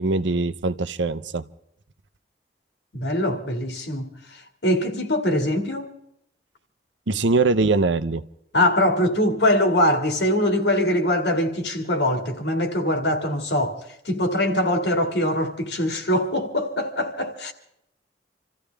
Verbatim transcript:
film di fantascienza. Bello, bellissimo. E che tipo, per esempio? Il Signore degli Anelli. Ah, proprio tu poi lo guardi, sei uno di quelli che li guarda venticinque volte, come me che ho guardato, non so, tipo trenta volte Rocky Horror Picture Show.